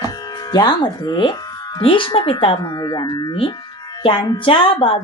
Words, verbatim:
यामध्ये भीष्म पितामह यांनी त्यांच्या बाजू